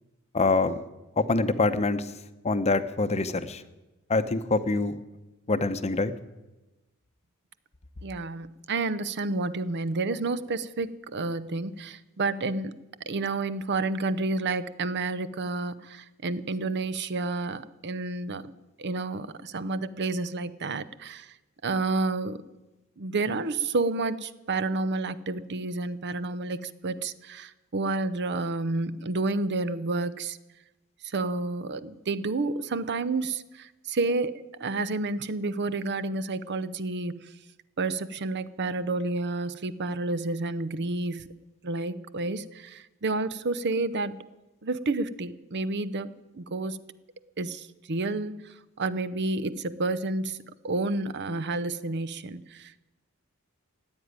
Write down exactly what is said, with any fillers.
uh, open the departments on that for the research. I think hope you what I'm saying, right? Yeah, I understand what you meant. There is no specific uh, thing, but in you know in foreign countries like America, in Indonesia, in uh, you know some other places like that, uh, there are so much paranormal activities and paranormal experts who are um, doing their works. So they do sometimes say, as I mentioned before, regarding the psychology perception like pareidolia, sleep paralysis, and grief. Likewise, they also say that fifty-fifty, maybe the ghost is real or maybe it's a person's own uh, hallucination.